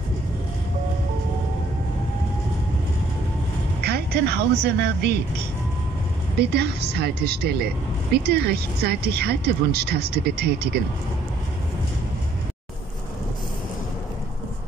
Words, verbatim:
Kaltenhausener Weg. Bedarfshaltestelle. Bitte rechtzeitig Haltewunschtaste betätigen.